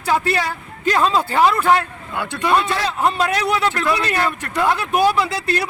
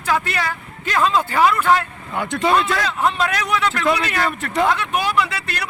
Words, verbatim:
चाहती है कि हम हथियार उठाएं। हम मरे हुए तो बिल्कुल नहीं है। अगर दो बंदे तीन